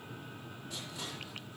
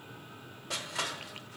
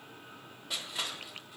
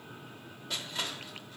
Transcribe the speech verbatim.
(no speech)